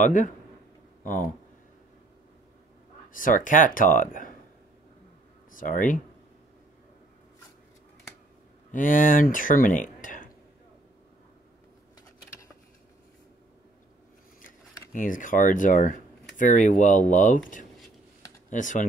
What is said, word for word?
Oh. Sarcatog. Sorry. And terminate. These cards are very well loved. This one